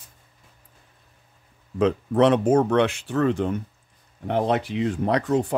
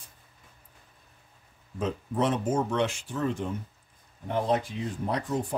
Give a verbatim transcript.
but run a bore brush through them. And I like to use microfiber